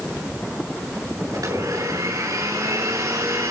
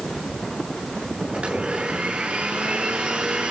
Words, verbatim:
(no speech)